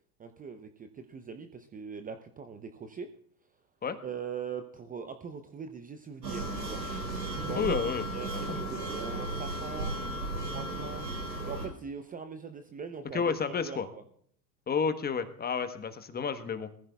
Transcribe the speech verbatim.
un peu avec quelques amis parce que la plupart ont décroché. Ouais. Euh, pour un peu retrouver des vieux souvenirs. Bon, ouais, ouais. Euh, en fait, c'est au fur et à mesure des semaines, on Ok, parle de ouais, ça baisse, quoi. quoi. Ok, ouais. Ah ouais, c'est bah, ça c'est dommage, mais bon.